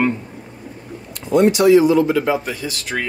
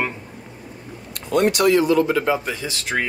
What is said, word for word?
Let me tell you a little bit about the history